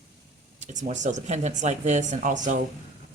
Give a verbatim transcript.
It's more so the pendants like this, and also